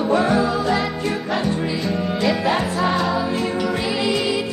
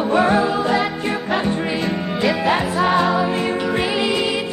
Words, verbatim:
world at your country, if that's how you